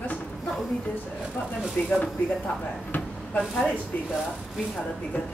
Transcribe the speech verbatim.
Because not only this, uh, not them a bigger bigger tub, eh, but the toilet is bigger, green colour bigger tub.